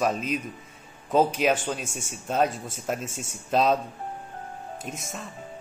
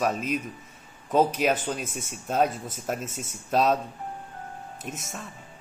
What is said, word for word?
falido, qual que é a sua necessidade, você está necessitado. Ele sabe.